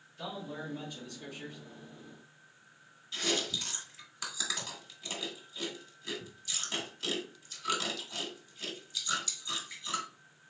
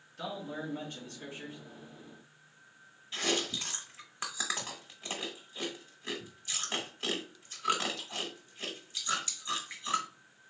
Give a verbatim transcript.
Don't learn much of the scriptures.